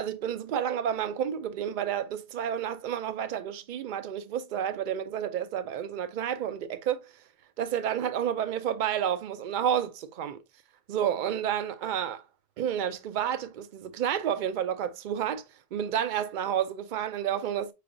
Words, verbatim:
Also, ich bin super lange bei meinem Kumpel geblieben, weil der bis zwei Uhr nachts immer noch weiter geschrieben hat und ich wusste halt, weil der mir gesagt hat, der ist da bei in so 'ner Kneipe um die Ecke, dass er dann halt auch noch bei mir vorbeilaufen muss, um nach Hause zu kommen. So, und dann, äh, habe ich gewartet, bis diese Kneipe auf jeden Fall locker zu hat und bin dann erst nach Hause gefahren in der Hoffnung, dass